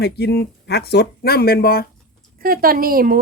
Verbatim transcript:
ให้กินผักสดน้ำแม่นบ่คือตอนนี้หมู